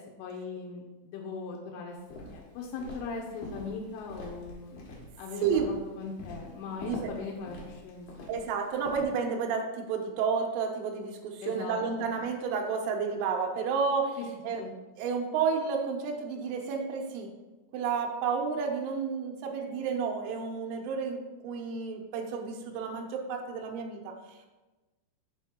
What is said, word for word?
Poi devo tornare a studiare. Posso anche tornare a essere tua amica o avere un Sì. rapporto con te, ma io sto bene con la coscienza. Esatto, no, poi dipende poi dal tipo di talk, dal tipo di discussione, Esatto. l'allontanamento da cosa derivava, però Sì, sì, è sì. è un po' il concetto di dire sempre sì, quella paura di non saper dire no, è un errore in cui penso ho vissuto la maggior parte della mia vita.